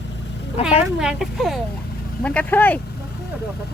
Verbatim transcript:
ไหนมันเหมือนกระเทยอ่ะเหมือนกระเทย